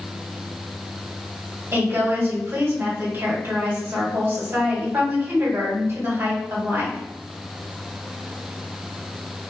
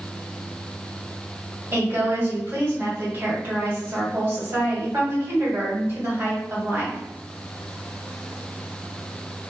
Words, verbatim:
A go-as-you-please method characterizes our whole society from the kindergarten to the height of life.